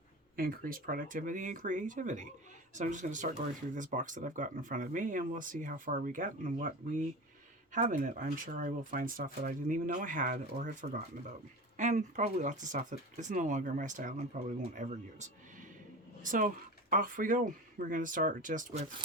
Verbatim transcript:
increase productivity and creativity. So I'm just going to start going through this box that I've got in front of me, and we'll see how far we get and what we have in it. I'm sure I will find stuff that I didn't even know I had or had forgotten about. And probably lots of stuff that is no longer my style and probably won't ever use. So off we go. We're going to start just with